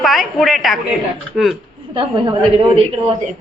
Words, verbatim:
पाय पुढे टाक. हम्म